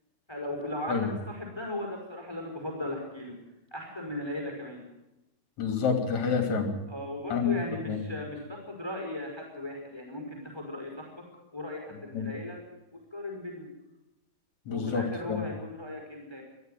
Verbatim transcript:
لو في العربي ايوه هتصاحب ده، هو ده بصراحة اللي انا بفضل احكي له، احسن من العيلة كمان. بالظبط، ده حقيقة فعلا. اه، انا وبرضه يعني مش بفضل- مش تاخد رأي حد واحد، يعني ممكن تاخد رأي صاحبك ورأي حد من العيلة وتقارن بينهم، وفي بالظبط الاخر هو فعلا. هيكون رأيك انت يعني.